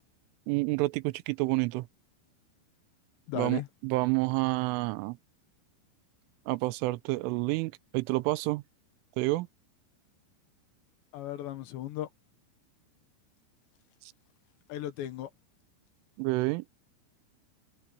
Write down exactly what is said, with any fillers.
Un, un ratico chiquito, bonito. Vamos, Dale. vamos a, a pasarte el link. Ahí te lo paso. ¿Te digo? A ver, dame un segundo. Ahí lo tengo. Ok.